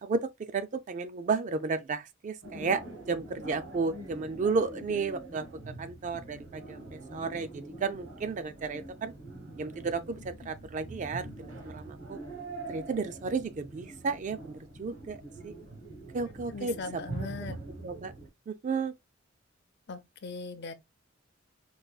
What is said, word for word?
Aku tuh kepikiran tuh pengen ngubah bener-bener drastis kayak jam kerja aku zaman dulu nih waktu aku ke kantor dari pagi sampai sore. Jadi kan mungkin dengan cara itu kan jam tidur aku bisa teratur lagi ya, rutinitas malam aku. Ternyata dari sore juga bisa ya, bener juga sih. Oke oke oke, Bisa bisa banget banget. aku coba. Mhm. Oke, dan